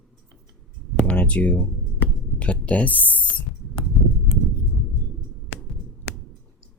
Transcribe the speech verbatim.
You want to do put this